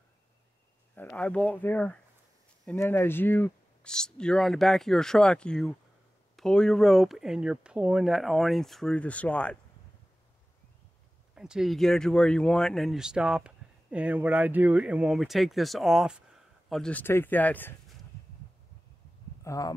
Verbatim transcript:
that eye bolt there. And then as you, you're on the back of your truck, you pull your rope and you're pulling that awning through the slot until you get it to where you want, and then you stop. And what I do, and when we take this off, I'll just take that um,